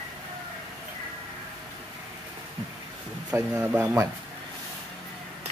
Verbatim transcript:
phanh ba mảnh.